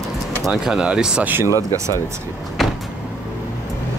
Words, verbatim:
მანქანა არის საშინლად გასარიცხი.